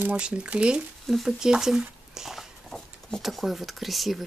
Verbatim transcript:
Мощный клей на пакете. Вот такой вот красивый